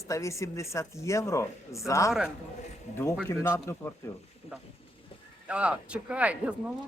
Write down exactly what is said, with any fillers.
триста вісімдесят євро за, за двохкімнатну квартиру. Да. А, чекай, я знову